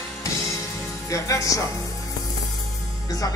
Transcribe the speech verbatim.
Yeah, next song. This